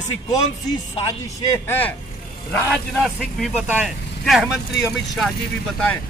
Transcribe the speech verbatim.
ऐसी कौन सी साजिशें हैं? राजनाथ सिंह भी बताएं, गृह मंत्री अमित शाह जी भी बताएं।